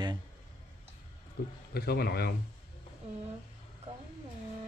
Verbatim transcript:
Có số mà nội không? Ừ, có mà.